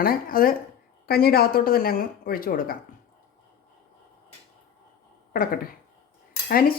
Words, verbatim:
ആണ്. അത് കഞ്ഞിയുടെ അകത്തോട്ട് തന്നെ അങ്ങ് ഒഴിച്ചു കൊടുക്കാം. കിടക്കട്ടെ. അതിന്